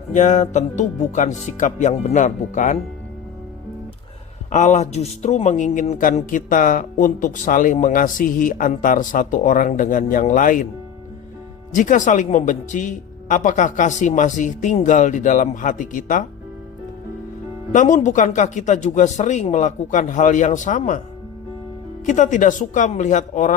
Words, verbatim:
tentu bukan sikap yang benar, bukan? Allah justru menginginkan kita untuk saling mengasihi antar satu orang dengan yang lain. Jika saling membenci, apakah kasih masih tinggal di dalam hati kita? Namun bukankah kita juga sering melakukan hal yang sama? Kita tidak suka melihat orang